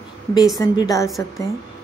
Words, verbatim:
बेसन भी डाल सकते हैं।